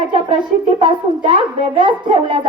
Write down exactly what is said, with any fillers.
प्रसिद्धीपासून त्या वेगळ्याच ठेवल्या